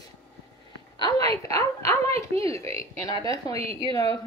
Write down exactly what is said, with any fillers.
I like I, I like music, and I definitely, you know,